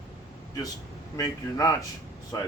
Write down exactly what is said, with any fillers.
just make your notch size